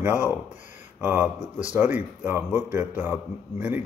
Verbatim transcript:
No. Uh, the study um, looked at uh, many